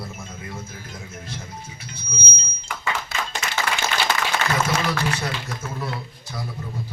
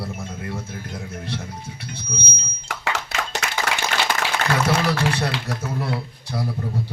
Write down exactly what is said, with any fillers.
మన రేవంత్ రెడ్డి గారు అనే విషయాన్ని తీసుకొస్తున్నాం. గతంలో చూశారు, గతంలో చాలా ప్రభుత్వం